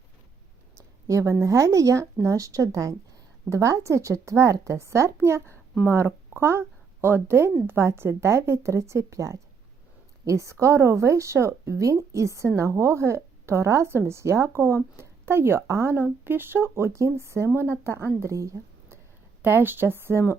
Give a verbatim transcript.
Євангелія на щодень. двадцять четверте серпня, Марка один, двадцять дев'ять, тридцять п'ять. І скоро вийшов він із синагоги, то разом з Яковом та Йоанном пішов у дім Симона та Андрія. Теща Сим...